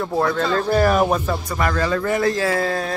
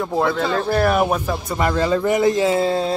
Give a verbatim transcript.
Your boy Relly Rell. What's up to my Relly Relly? Yeah.